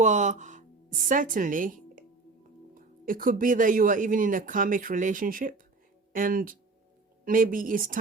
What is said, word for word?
Or certainly, it could be that you are even in a karmic relationship, and maybe it's time